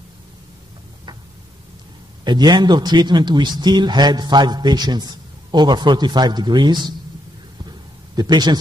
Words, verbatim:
At the end of treatment, we still had five patients over forty-five degrees. The patients